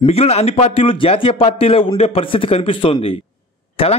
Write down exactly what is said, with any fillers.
మిగిలిన అన్ని పార్టీలు జాతీయ పార్టీలే ఉండే పరిస్థితి కనిపిస్తోంది.